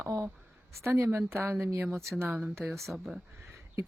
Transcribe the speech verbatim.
o stanie mentalnym i emocjonalnym tej osoby. I